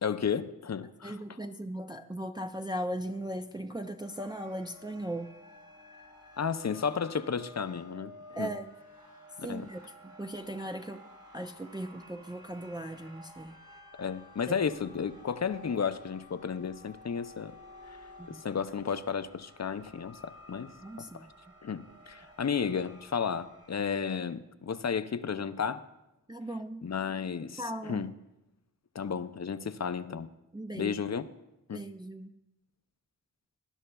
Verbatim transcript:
É o quê? Mas eu penso em voltar, voltar a fazer aula de inglês. Por enquanto eu tô só na aula de espanhol. Ah, sim, só pra te praticar mesmo, né? Hum, É, sim, é, tipo, porque tem hora que eu acho que eu perco um pouco o vocabulário, não sei. é, é. Mas é isso, é, qualquer linguagem que a gente for aprender sempre tem essa, esse negócio que não pode parar de praticar, enfim, é um saco, mas faz Nossa. parte. Hum. Amiga, te falar, é, vou sair aqui pra jantar, Tá bom. mas Tchau. hum, tá bom, a gente se fala então. Um beijo. Beijo, viu? Hum. Beijo.